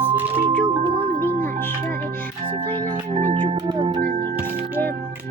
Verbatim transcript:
Kasi medyo bolding nga siya eh. So, kailangan medyo huwag mag-skip.